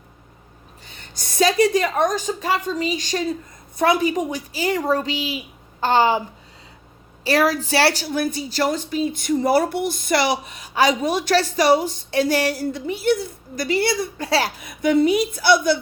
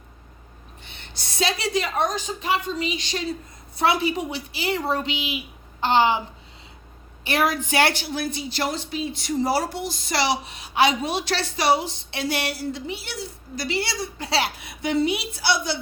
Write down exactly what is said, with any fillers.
Second, there are some confirmation from people within RWBY, um, Aaron Zech and Lindsay Jones being two notables, so I will address those. And then in the meat of the, the meat of the, the meat of the